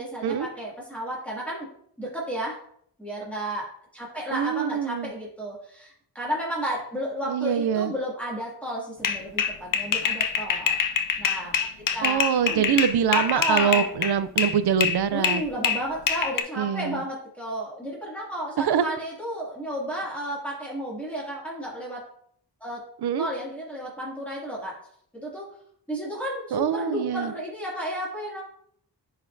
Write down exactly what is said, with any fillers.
Biasanya Mhm. pakai pesawat karena kan deket ya, biar nggak capek lah, apa, nggak capek Mmm. gitu. Karena memang nggak belu waktu Iya itu iya. belum ada tol sih sebenarnya, lebih tepatnya belum ada tol. Nah, ketika Oh, jadi lebih lama kalau heeh. nem nempuh jalur darat. Uh, lama banget, Kak, udah capek Oke. banget kalau jadi pernah kok satu kali itu nyoba, eee, pakai mobil ya, Kak, kan nggak lewat, eee, tol Mhm. ya, jadi lewat Pantura itu loh, Kak. Itu tuh di situ kan super Oh, duper iya. ini ya, Kak, ya, apa ya nam